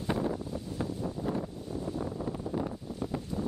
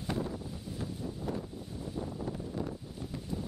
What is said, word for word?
(no speech)